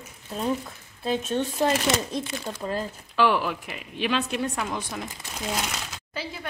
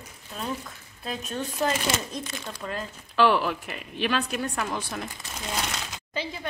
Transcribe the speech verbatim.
drink the juice so I can eat with the bread. Oh, okay. You must give me some also. Yeah. Thank you.